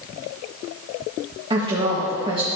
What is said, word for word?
After all, the question